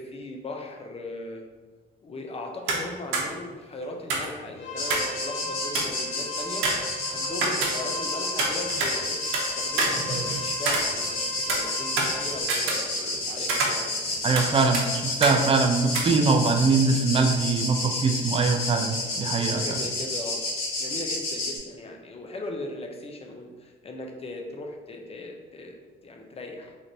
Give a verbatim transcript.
في بحر، واعتقد هم عندهم بحيرات الملح. اذا كان خلصنا بين بلدان ثانيه عندهم بحيرات الملح ايوه فعلا شفتها فعلا بالطينه وبعدين ينزل في الملح ينظف جسمه. ايوه فعلا دي حقيقه حاجه فعلا. زي كده اه جميله جدا جدا يعني، وحلوه للريلاكسيشن انك ت- تروح ت- ت- ت- يعني تريح.